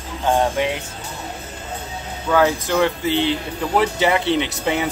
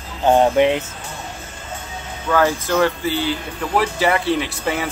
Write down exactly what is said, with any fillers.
uh, base. Right, so if the if the wood decking expands